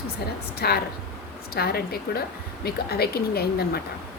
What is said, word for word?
చూసారా, star star అంటే కూడా మీకు అవేకెనింగ్ అయిందనమాట.